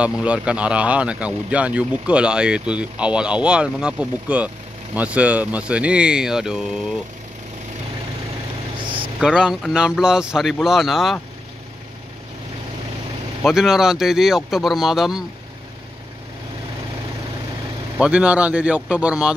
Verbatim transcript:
mengeluarkan arahan akan hujan. You bukalah air tu awal-awal. Mengapa buka masa masa ni? Aduh. Sekarang enam belas hari bulan ha. பதினாறாம் தேதி October மாதம் பதினாறாம் தேதி October மாதம்